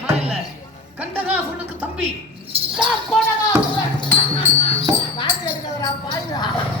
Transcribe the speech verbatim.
இல்ல கண்டகாசுரனுக்கு தம்பி கோடகாசுரன் பாத்து எடுக்கறா பாய்டா